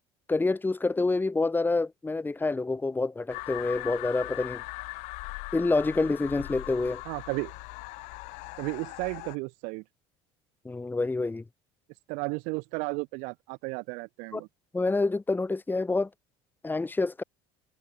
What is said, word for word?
Career choose करते हुए भी बहुत ज़्यादा मैंने देखा है लोगों को बहुत भटकते हुए, बहुत ज़्यादा पता नहीं इलॉजिकल डिसीजंस लेते हुए। हाँ, कभी कभी इस साइड कभी उस साइड, हम्म, वही वही। इस तराजू से उस तराजू पे जा, आते जाते रहते हैं वो। वो मैंने जितना नोटिस किया है बहुत एंग्शियस